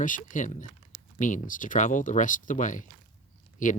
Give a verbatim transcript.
Him means to travel the rest of the way. He had